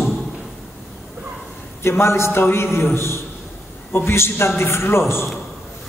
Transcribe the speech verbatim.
Και μάλιστα ο ίδιος, ο οποίος ήταν τυφλός,